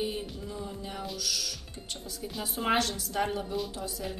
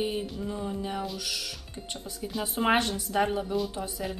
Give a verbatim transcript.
nu, ne už, kaip čia pasakyti, nesumažins dar labiau tos erdvės.